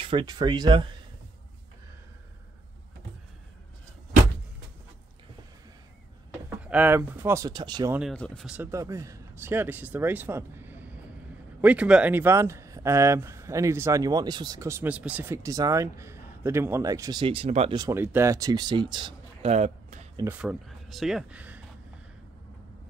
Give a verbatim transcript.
fridge freezer. Um, I've also touched the awning, I don't know if I said that bit. So yeah, this is the race van. We convert any van, um, any design you want. This was the customer specific design. They didn't want extra seats in the back, they just wanted their two seats uh, in the front. So yeah.